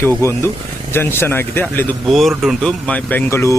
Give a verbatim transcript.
ಹೋಗುವ ಒಂದು ಜಂಕ್ಷನ್ ಆಗಿದೆ. ಅಲ್ಲಿದು ಬೋರ್ಡ್ ಉಂಟು, ಮೈ ಬೆಂಗಳೂರು